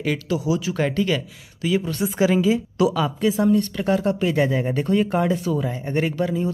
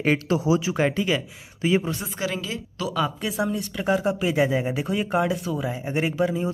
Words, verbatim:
Eight तो हो चुका है, ठीक है। तो ये प्रोसेस करेंगे तो आपके सामने इस प्रकार का पेज आ जाएगा। देखो ये कार्ड शो हो रहा है, अगर एक बार नहीं हो